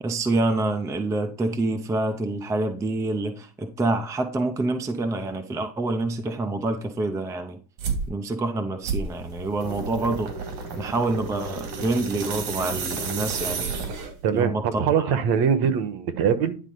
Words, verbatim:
الصيانة، التكييفات، الحاجات دي ال- بتاع. حتى ممكن نمسك أنا يعني في الأول نمسك إحنا موضوع الكافيه ده يعني، نمسكه إحنا بنفسينا يعني. هو الموضوع برضه نحاول نبقى فريندلي برضه مع ال- الناس يعني، اللي هم تمام، طب الطلبة. خلاص احنا ننزل نتقابل